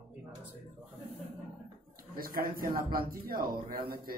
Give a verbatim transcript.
¿Es carencia en la plantilla o realmente